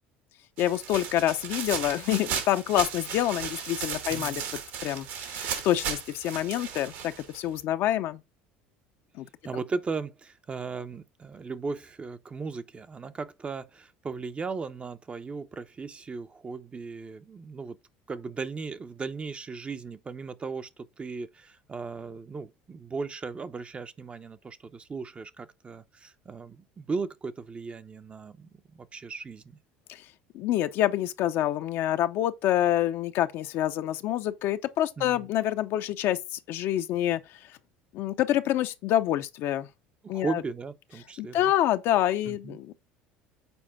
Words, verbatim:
Я его столько раз видела, и там классно сделано, действительно поймали вот прям в точности все моменты, так это всё узнаваемо. Вот где А как вот эта, ам, э, любовь, э, к музыке, она как-то повлияла на твою профессию, хобби? Ну вот как бы дальней в дальнейшей жизни, помимо того, что ты, а, ну, больше обращаешь внимание на то, что ты слушаешь, как-то, а, было какое-то влияние на вообще жизнь? Нет, я бы не сказала. У меня работа никак не связана с музыкой. Это просто, Мгм. наверно, большая часть жизни, м, которая приносит удовольствие. Мне Хобби, да, в том числе, да? Да, да, и Мгм. н